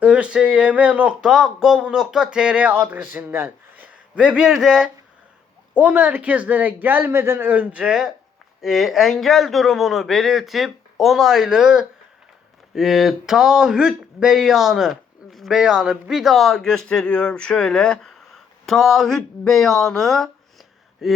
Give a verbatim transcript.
i s y m nokta gov nokta t r adresinden. Ve bir de o merkezlere gelmeden önce e, engel durumunu belirtip onaylı e, taahhüt beyanı beyanı bir daha gösteriyorum şöyle. Taahhüt beyanı